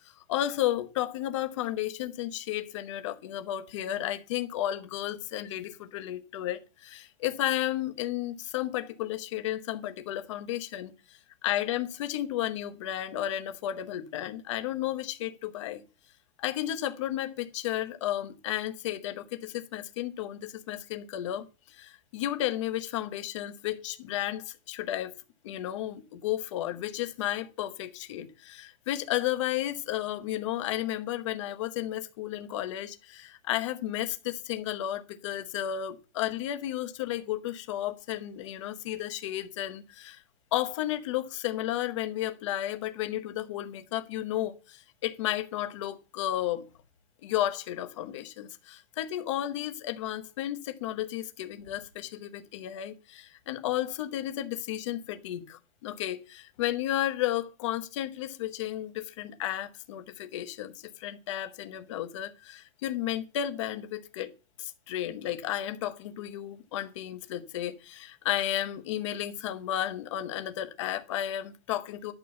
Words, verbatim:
Also, talking about foundations and shades when we're talking about hair, I think all girls and ladies would relate to it. If I am in some particular shade and some particular foundation, I am switching to a new brand or an affordable brand. I don't know which shade to buy. I can just upload my picture um, and say that, okay, this is my skin tone, this is my skin color. You tell me which foundations, which brands should I, you know, go for, which is my perfect shade. Which otherwise, um, you know, I remember when I was in my school and college, I have messed this thing a lot because uh, earlier we used to like go to shops and you know see the shades, and often it looks similar when we apply, but when you do the whole makeup, you know it might not look uh, your shade of foundations. So I think all these advancements technology is giving us, especially with A I, and also there is a decision fatigue. Okay, when you are uh, constantly switching different apps, notifications, different tabs in your browser, your mental bandwidth gets drained. Like I am talking to you on Teams, let's say, I am emailing someone on another app, I am talking to